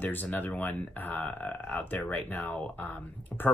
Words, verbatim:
there's another one uh, out there right now, um,